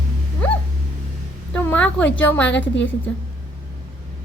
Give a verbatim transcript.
তো মা কই, চ মার কাছে দিয়ে এসেছ।